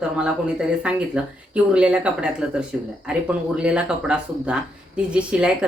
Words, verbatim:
तर मला कोणीतरी सांगितलं की उरलेल्या कपड्यातलं तर शिवलं. अरे पण उरलेला कपडासुद्धा ती जी शिलाई